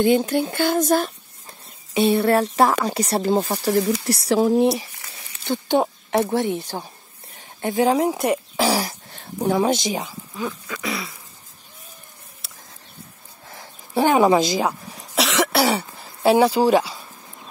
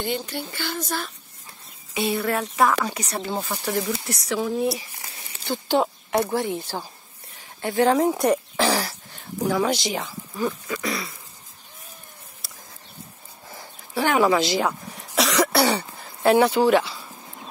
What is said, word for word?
Rientra in casa e in realtà, anche se abbiamo fatto dei brutti sogni, tutto è guarito. È veramente una magia. Non è una magia, è natura.